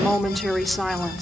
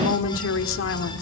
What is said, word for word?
Momentary silence.